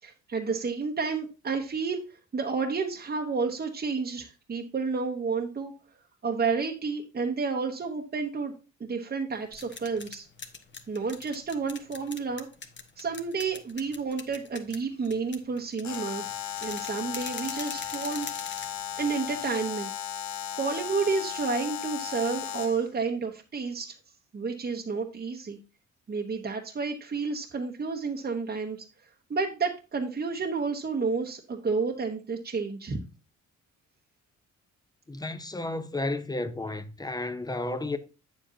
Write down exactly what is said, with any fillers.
At the same time, I feel the audience have also changed. People now want to a variety and they are also open to different types of films, not just a one formula. Someday we wanted a deep, meaningful cinema, and someday we just want an entertainment. Bollywood is trying to serve all kind of taste, which is not easy. Maybe that's why it feels confusing sometimes. But that confusion also knows a growth and the change. That's a very fair point, and the audience